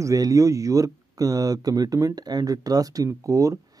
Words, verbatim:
value your uh, commitment and trust in core